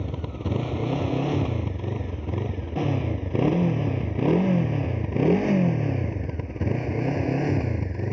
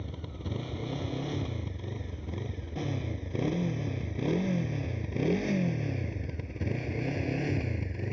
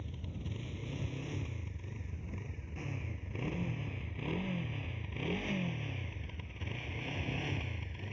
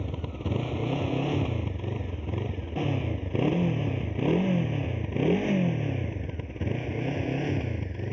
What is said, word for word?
(no speech)